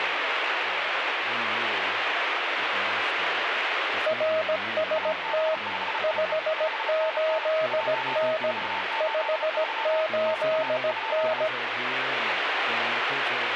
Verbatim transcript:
(no speech)